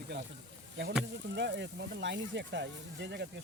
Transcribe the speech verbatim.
এখন তোমরা তোমাদের লাইন আছে একটা যে জায়গা থেকে